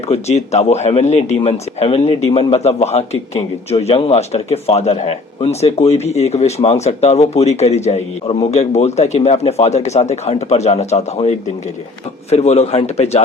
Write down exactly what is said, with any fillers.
को जीतता वो हेवनली डीमन से। हेवनली डीमन मतलब वहाँ के किंग जो यंग मास्टर के फादर हैं। उनसे कोई भी एक विश मांग सकता है और वो पूरी करी जाएगी। और मुगेक बोलता है कि मैं अपने फादर के साथ एक हंट पर जाना चाहता हूँ एक दिन के लिए। फिर वो लोग हंट पे जा